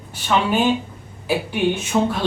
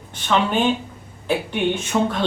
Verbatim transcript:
সামনে একটি সংখ্যা